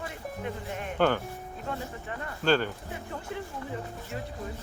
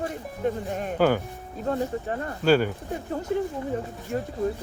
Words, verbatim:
허리 때문에 네. 입원했었잖아. 네네. 그때 병실에서 보면 여기 묘지 보였어.